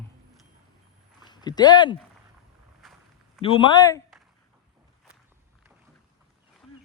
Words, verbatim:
พี่เต้นอยู่ไหม